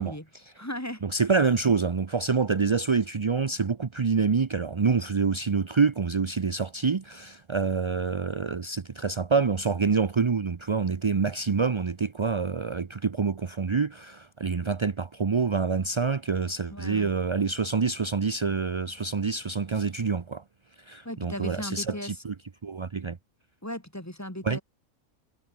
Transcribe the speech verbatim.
Clairement. Ouais. Donc c'est pas la même chose, hein. Donc forcément, tu as des assos étudiantes, c'est beaucoup plus dynamique. Alors nous, on faisait aussi nos trucs, on faisait aussi des sorties. Euh, c'était très sympa, mais on s'organisait entre nous. Donc tu vois, on était maximum, on était quoi, euh, avec toutes les promos confondues. Allez, une vingtaine par promo, vingt à vingt-cinq, euh, ça faisait Ouais. euh, allez, soixante-dix, soixante-dix, euh, soixante-dix, soixante-quinze étudiants, quoi. Ouais, puis Donc t'avais fait voilà, un c'est ça un petit B T S. peu qu'il faut intégrer. Ouais, puis t'avais fait un Ouais. B T S